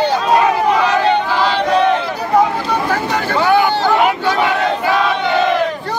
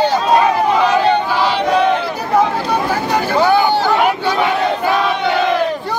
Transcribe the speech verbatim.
हमारे साथ हैं।